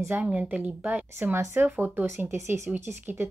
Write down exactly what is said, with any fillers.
enzaim yang terlibat semasa fotosintesis, which is kita